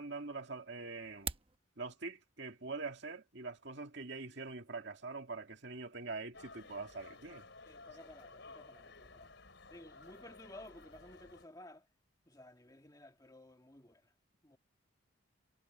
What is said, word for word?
dando las, eh, los tips que puede hacer y las cosas que ya hicieron y fracasaron para que ese niño tenga éxito y pueda salir bien. Sí, pasa para algo, pasa para algo. Digo, muy perturbador porque pasan muchas cosas raras, o sea, a nivel general, pero muy buena.